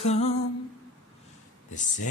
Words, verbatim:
come the same.